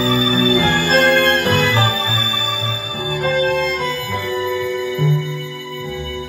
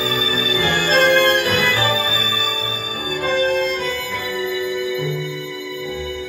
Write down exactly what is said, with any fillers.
(no speech)